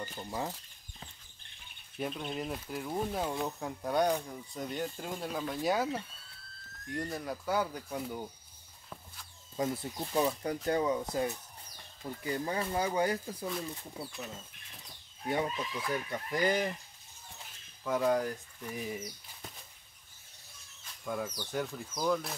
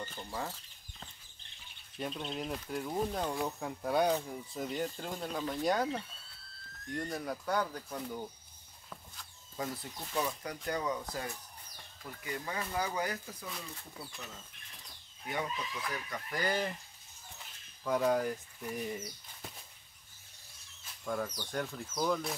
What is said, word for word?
tomar. Siempre se viene a traer una o dos cantaradas, se viene a traer una en la mañana y una en la tarde cuando, cuando se ocupa bastante agua, o sea, porque más el agua esta solo lo ocupan para, digamos, para cocer el café, para este, para cocer frijoles,